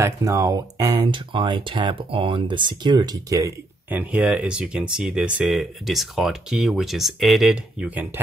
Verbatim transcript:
Back now, and I tap on the security key, and here, as you can see, there's a Discord key which is added. You can tap